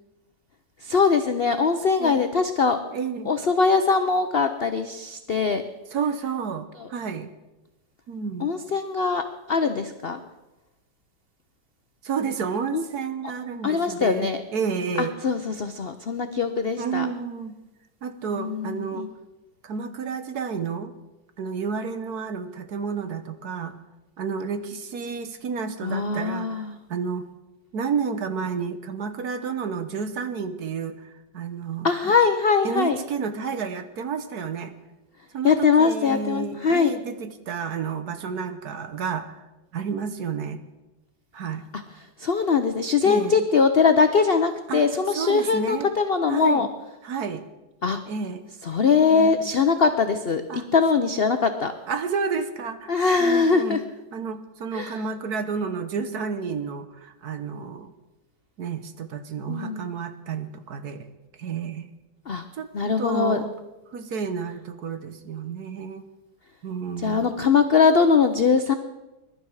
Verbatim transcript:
そうですね、温泉街で確かええ、お蕎麦屋さんも多かったりして、そうそう、はい。うん。温泉があるんですか？そうです。温泉があるんでありましたよすね。ええ、ね。あ、ええ。そうそうそうそう、そんな記憶でうした。ん。あうと、あの、ん。鎌倉時代の、あの、言われのある建物だとか、あの、歴史好きな人だったら、ああの、何年か前に鎌倉殿のじゅうさんにんっていう、ああ。あ、の、はいはいはい。エヌエイチケー の大河やってましたよね。そのやってました、やってました。時はい。に出てきたあの場所なんかがありますよね。はい。あ、そうなんですね。修善寺っええ。ていうお寺だけじゃなくて、あ、そのそうです周辺のね。建物はい。も、はい。あ、ええ。それね。知らなかったです。行ったのに知らなかった。あ、そうですか。うん。あの、その鎌倉殿のじゅうさんにんの、あの、ね、人たちのお墓うん。もあったりとかで、ええ、ちょあ、っなるほど。と風情のあるところですよね。うじゃあ、あのん。鎌倉殿のじゅうさん